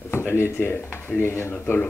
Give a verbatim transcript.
в столетие Ленина, то ли